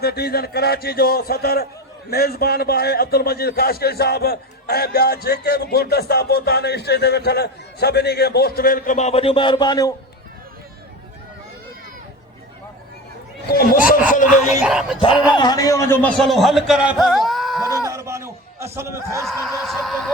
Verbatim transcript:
Division Karachi जो सदर मेज़बान भाई अब्दुल मजीद काशकरी साहब ऐं ॿिया जेके बि गुलदस्ता पहुता आहिनि स्टेज ते वेठल सभिनी खे मोस्ट वेलकम आहे। वॾियूं महिरबानियूं। मुसलसल वेही धरना हणी हुन जो मसइलो हल कराए। वॾियूं महिरबानियूं। असल में फैसलो